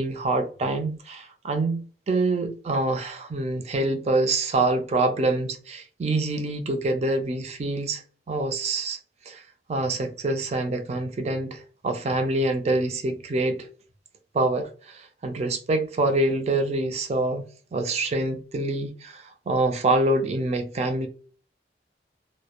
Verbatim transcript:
hard time until uh, mm, help us solve problems easily together. We feel uh, s- uh, success and a confident of family until is a great power and respect for elder is uh, uh, strengthily uh, followed in my family